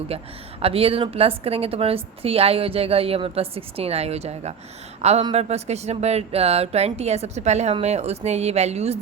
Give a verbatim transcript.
हो गया। अब ये दोनों प्लस करेंगे तो हमारे पास थ्री आई हो जाएगा, ये हमारे पास सिक्सटीन आई हो जाएगा। अब हमारे पास क्वेश्चन नंबर ट्वेंटी है। सबसे पहले हमें उसने ये वैल्यूज़